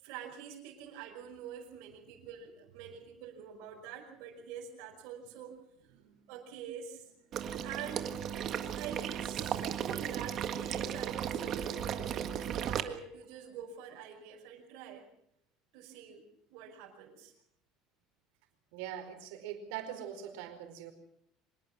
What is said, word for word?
Frankly speaking, I don't know if many people many people know about that, but yes, that's also a case. And like it's in that case, I would say for you to just go for I V F and try to see what happens. Yeah, it's it that is also time consuming.